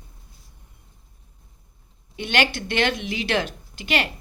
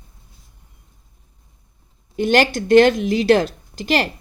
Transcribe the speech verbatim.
Elect their leader, ठीक है।